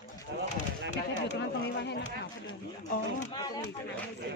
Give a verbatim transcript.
แค่อยู่ตรงนั้นตรงนี้ไว้ให้นักข่าวเขาเดินอ๋อ